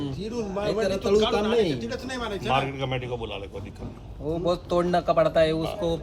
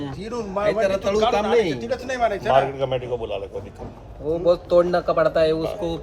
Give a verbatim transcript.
तोड़ नका पड़ता है उसको